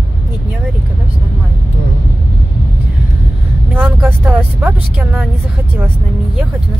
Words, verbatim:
Нет, не аварийка, да, все нормально. Mm. Миланка осталась у бабушки, она не захотела с нами ехать. У нас